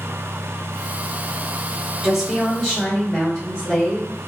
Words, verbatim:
Just beyond the shining mountains lay